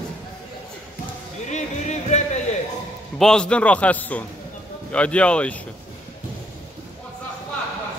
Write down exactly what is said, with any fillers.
Бери, бери, время есть. Бозден Рохассон. Я делаю еще.